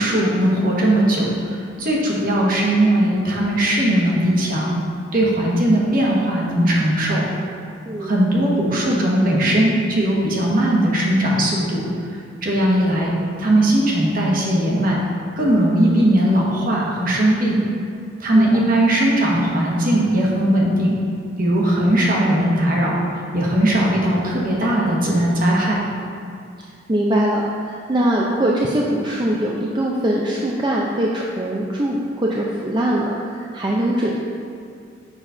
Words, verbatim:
树能活这么久，最主要是因为它们适应能力强，对环境的变化能承受。很多古树种本身就有比较慢的生长速度，这样一来，它们新陈代谢也慢，更容易避免老化和生病。它们一般生长的环境也很稳定，比如很少有人打扰，也很少遇到特别大的自然灾害。明白了。那如果这些古树有一部分树干被虫蛀或者腐烂了，还能种